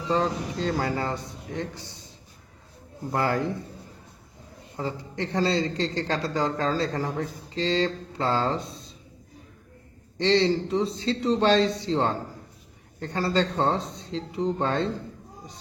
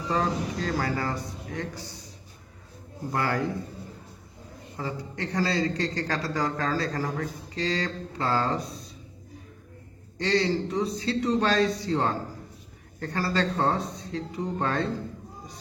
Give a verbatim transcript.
অর্থাৎ এ minus x by, অর্থাৎ এখানে কে কে কাটা দেওয়ার কারণে এখানে হবে k plus A into C two by C one. এখানে দেখো সি টু বাই